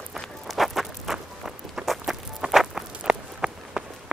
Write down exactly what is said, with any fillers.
(no speech)